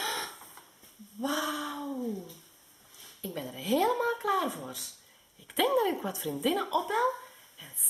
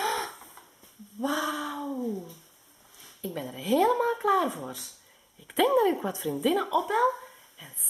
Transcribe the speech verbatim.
Wauw. Ik ben er helemaal klaar voor. Ik denk dat ik wat vriendinnen opbel en